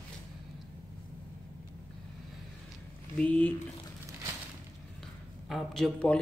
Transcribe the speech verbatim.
भी आप जब पॉली